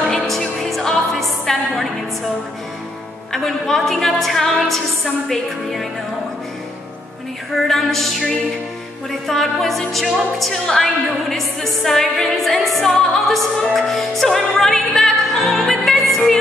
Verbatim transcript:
into his office that morning, and so I went walking uptown to some bakery I know, when I heard on the street what I thought was a joke, till I noticed the sirens and saw all the smoke. So I'm running back home with this feeling.